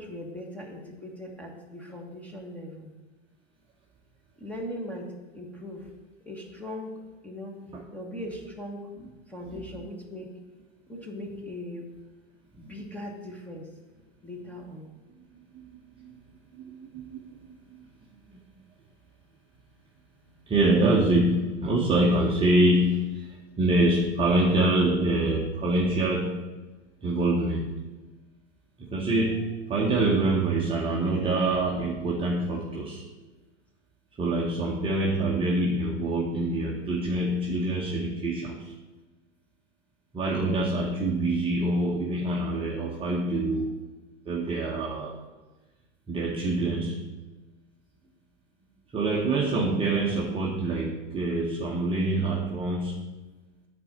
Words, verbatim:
were better integrated at the foundation level, learning might improve. A strong, you know, there'll be a strong foundation which make which will make a bigger difference later on. Yeah, that's it. Also, I can say there's parental uh, parental involvement. You can say parental involvement is an another important factors. So, like some parents are very involved in their children, children's educations, while others are too busy or even unaware of how to help their their children. So, like when some parents support like uh, some learning at homes,